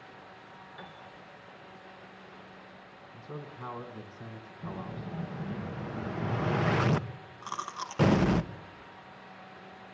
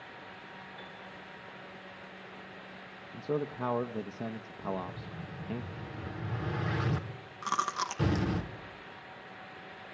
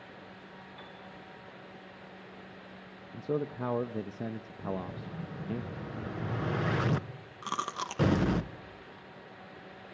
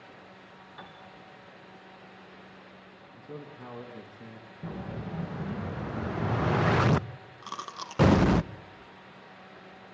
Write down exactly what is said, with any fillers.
And so the coward, they descended to Palos.